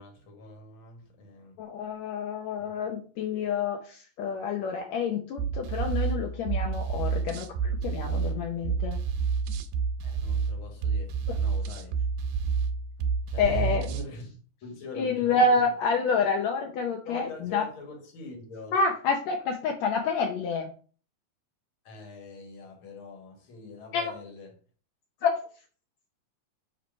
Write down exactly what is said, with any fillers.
qualcun altro. ehm, Oddio. Eh, allora, è in tutto, però noi non lo chiamiamo organo. Come lo chiamiamo normalmente? eh, non te lo posso dire. Eh no, lo sai. Cioè, non, Eh, funziona il, così. allora, l'organo Ma che darti un dà... altro consiglio. Ah, aspetta, aspetta, la pelle. Eia, però, sì, la Eh, pelle.